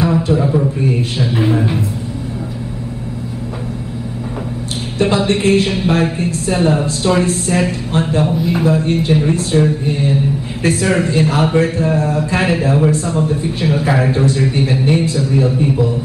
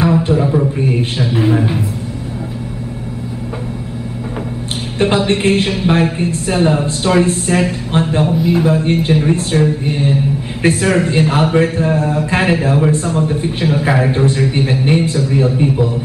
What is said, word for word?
counter appropriation naman. The publication by Kinsella, stories set on the Humiba Indian Reserve in Reserve in Alberta, Canada, where some of the fictional characters are given names of real people,